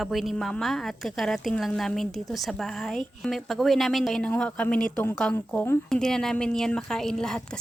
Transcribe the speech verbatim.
baboy ni mama at kakarating lang namin dito sa bahay. Pag uwi namin ay nanguha kami nitong kangkong. Hindi na namin yan makain lahat kasi